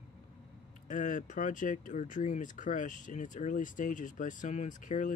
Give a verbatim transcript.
A project or dream is crushed in its early stages by someone's careless